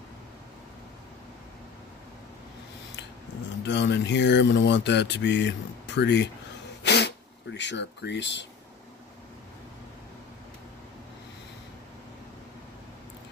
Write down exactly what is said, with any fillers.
Uh, down in here, I'm going to want that to be pretty, pretty sharp grease.